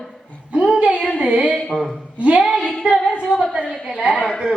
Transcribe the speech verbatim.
இங்க இருந்து ஏன் இத்தனை பேர் சிவபக்தர்கள் கேள